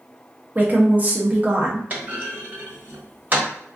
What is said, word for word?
Wickham will soon be gone.